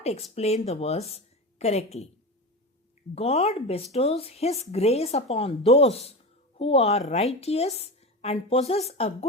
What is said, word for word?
explain the verse correctly. God bestows His grace upon those who are righteous and possess a good